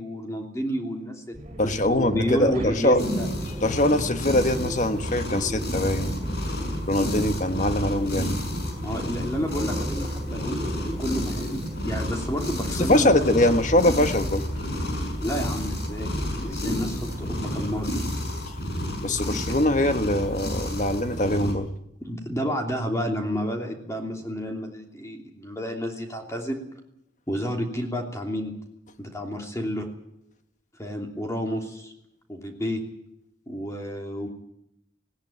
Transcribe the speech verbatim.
ورونالدينيو والناس ترشقوهم قبل كده، وبيول ترشقوا وانيستا. ترشقوا نفس الفرقة ديت مثلا، مش فاكر كان ستة باين، رونالدينيو كان معلم عليهم جامد. اه اللي اللي انا بقول لك عليه حتى لو كل مهاري يعني، بس برضه بس برشلونه فشلت، اللي هي المشروع ده فشل برضه. لا يا عم، ازاي ازاي الناس تحط اوروبا كالماضي؟ بس برشلونة هي اللي اللي علمت عليهم برضه. ده بعدها بقى لما بدأت بقى مثلا ريال مدريد ايه، لما بدأ الناس دي تعتزل وظهر الجيل بقى بتاع مين، بتاع مارسيلو، فاهم، وراموس وبيبي و...